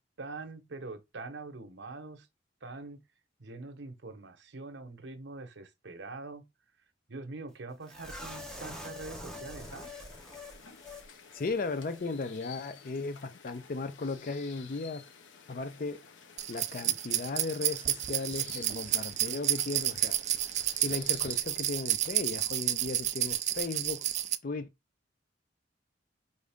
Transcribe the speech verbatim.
tan, pero tan abrumados, tan llenos de información a un ritmo desesperado. Dios mío, ¿qué va a pasar con tantas redes sociales, ah? Sí, la verdad que en realidad es bastante marco lo que hay hoy en día. Aparte, la cantidad de redes sociales, el bombardeo que tienen, o sea, y la interconexión que tienen entre ellas. Hoy en día tú tienes Facebook, Twitter,